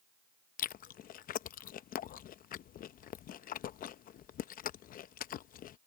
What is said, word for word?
(no speech)